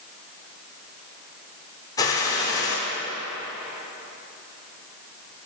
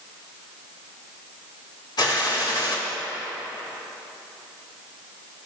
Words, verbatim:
(no speech)